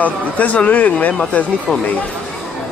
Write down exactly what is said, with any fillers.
Het is een leugen, maar het is niet voor mij.